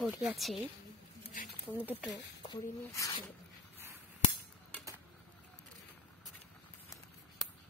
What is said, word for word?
ঘড়ি আছে, আমি দুটো ঘড়ি নিয়ে আসছি।